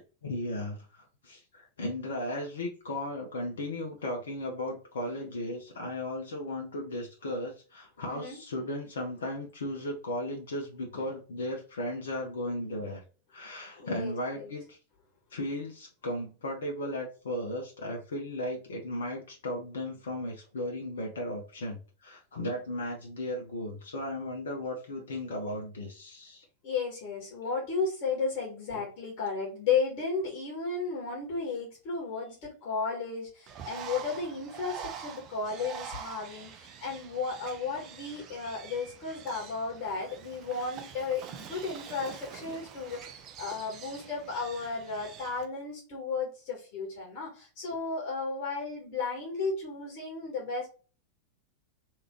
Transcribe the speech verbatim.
Yeah. Indra, as we co- continue talking about colleges, I also want to discuss how Mm-hmm. students sometimes choose a college just because their friends are going there. And Right, while right. it feels comfortable at first, I feel like it might stop them from exploring better options that match their goals. So I wonder what you think about this. Yes, yes. What you said is exactly correct. They didn't even want to explore what's the college and what are the infrastructure the college is having, and what uh, what we uh, discussed about that. We want uh, good infrastructures to uh, boost up our uh, talents towards the future. No? So uh, while blindly choosing the best